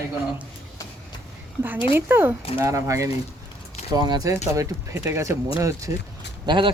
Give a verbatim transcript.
ভাঙেনি তো? না না ভাঙেনি, স্ট্রং আছে, তবে একটু ফেটে গেছে মনে হচ্ছে, দেখা যাক